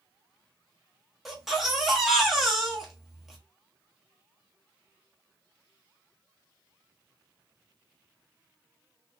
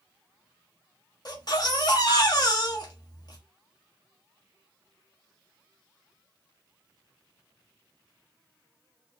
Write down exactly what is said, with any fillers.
(no speech)